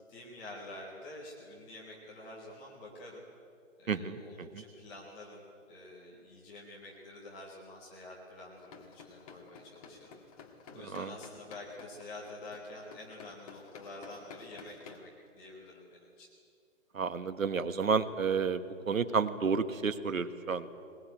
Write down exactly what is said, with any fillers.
Gittiğim yerlerde, işte, ünlü yemeklere her zaman bakarım. Hı hı. Eee, Hı hı. oldukça planlarım. Eee, yiyeceğim yemekleri de her zaman seyahat planlarımın içine koymaya çalışırım. O yüzden A! aslında belki de seyahat ederken en önemli noktalardan biri yemek yemek diyebilirim benim için. Ha, anladım. Ya, o zaman, eee, bu konuyu tam doğru kişiye soruyoruz şu an.